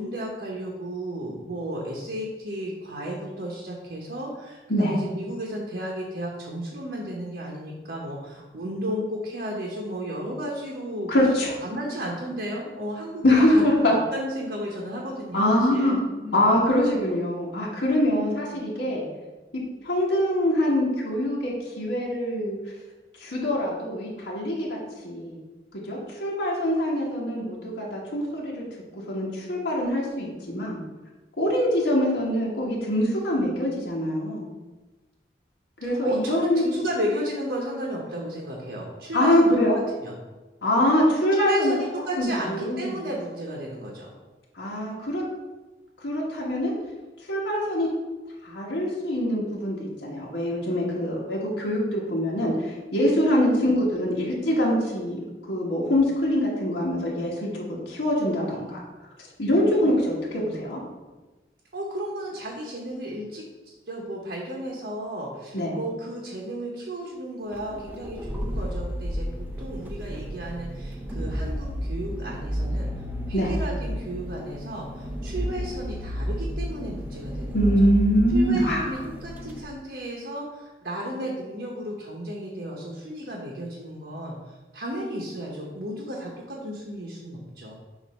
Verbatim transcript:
대학 가려고 뭐 에스에이티 과외부터 시작해서 그다음에 이제 네. 미국에선 대학이 대학 점수로만 되는 게 아니니까 뭐 운동 꼭 해야 되죠. 뭐 여러 가지로 그렇죠. 만만치 않던데요. 어 한국이랑 다를 게 없다는 생각을 저는 하거든요 사실. 아. 음. 아 그러시군요. 아 그러면 사실 이게 이 평등한 교육의 기회를 주더라도 이 달리기 같이 그죠? 출발선상에서는 모두가 다 총소리를 듣고서는 출발은 할 수 있지만 꼬린 지점에서는 꼭 이 등수가 매겨지잖아요. 그래서 어 이 저는 등수가 매겨지는 건 상관이 없다고 생각해요. 아 출발선이 그래요? 똑같으면. 아 출발선이 출발선이 똑같지 않기 똑같으면. 때문에 문제가 되는 거죠. 아 그렇 그렇다면은 출발선이 다를 수 있는 부분도 있잖아요. 왜 요즘에 그 외국 교육들 보면은 예술하는 친구들은 일찌감치 그 뭐 홈스쿨링 같은 거 하면서 예술 쪽으로 키워 준다든가 이런 쪽은 혹시 어떻게 보세요? 어 그런 거는 자기 재능을 일찍 저 뭐 발견해서 네. 뭐 그 재능을 키워주는 거야 굉장히 좋은 거죠. 근데 이제 보통 우리가 얘기하는 그 한국 교육 안에서는 네. 획일화된 교육 안에서 출발선이 다르기 때문에 문제가 되는 거죠. 음. 출발선이 아. 똑같은 상태에서 나름의 능력으로 경쟁이 되어서 순위가 매겨지는 건 당연히 있어야죠. 모두가 다 똑같은 순위일 수는 없죠.